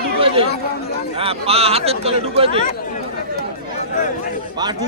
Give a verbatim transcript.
পা হাতের তলে ঢুকে দে।